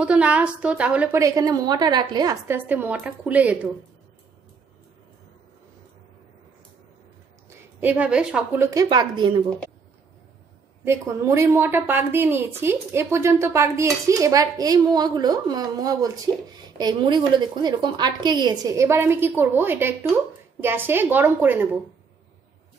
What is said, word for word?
মতো না আসতো তাহলে পরে এখানে মোয়াটা রাখলে আস্তে আস্তে মোয়াটা খুলে যেত। এইভাবে সবগুলোকে পাক দিয়ে নেব। দেখুন মুড়ির মোয়াটা পাক দিয়ে নিয়েছি, এ পর্যন্ত পাক দিয়েছি। এবার এই মোয়াগুলো মোয়া বলছি এই মুড়িগুলো দেখুন এরকম আটকে গিয়েছে। এবার আমি কি করব, এটা একটু গ্যাসে গরম করে নেব।